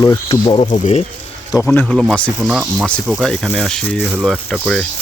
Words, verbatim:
একটু বড় হবে তখনই হলো মাছি পোনা মাছি পোকা এখানে আসি হলো একটা করে